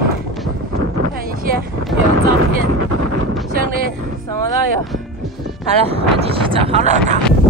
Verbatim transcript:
看一些有照片、项链什么都有。好了，我继续找好热闹。